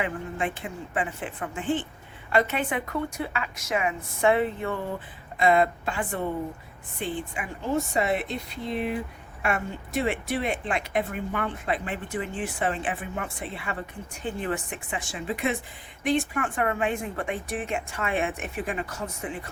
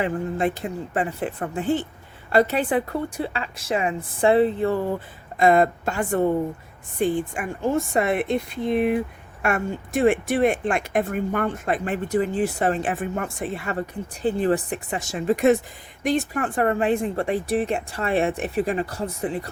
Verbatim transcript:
and they can benefit from the heat. Okay, so call to action, sow your uh, basil seeds, and also if you um, do it, do it like every month, like maybe do a new sowing every month so you have a continuous succession, because these plants are amazing, but they do get tired if you're going to constantly